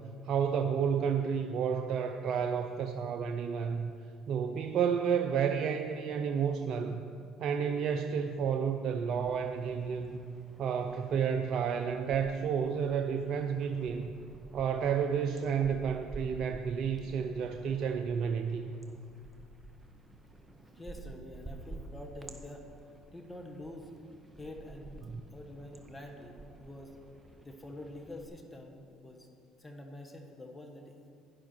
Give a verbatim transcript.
how the whole country watched the trial of Kasab, and even though people were very angry and emotional, and India still followed the law and gave him a fair trial, and that shows the difference between a terrorist and a country that believes in justice and humanity. Yes, Ravi, and I feel proud that India did not lose hate and or even blindly. It was they followed legal system was send a message to the world that